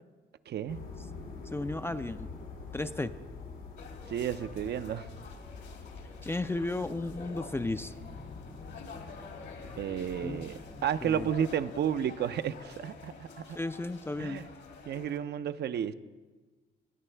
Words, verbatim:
¿Qué? Se unió alguien. tres T. Sí, así estoy viendo. ¿Quién escribió Un Mundo Feliz? Eh... Ah, es que lo pusiste en público, Hexa. Sí, sí, está bien. ¿Quién escribió Un Mundo Feliz?